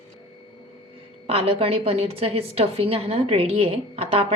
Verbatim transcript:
पालक आणि पनीरचं हे स्टफिंग आहे ना रेडी आहे. आता आपण